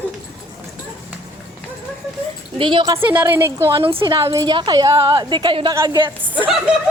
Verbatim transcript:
Hindi nyo kasi narinig kung anong sinabi niya, kaya di kayo nakagets.